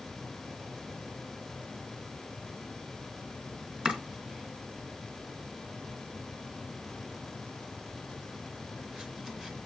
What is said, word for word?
(no speech)